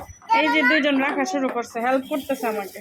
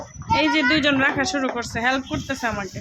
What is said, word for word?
এই যে দুইজন রাখা শুরু করছে, হেল্প করতেছে আমাকে।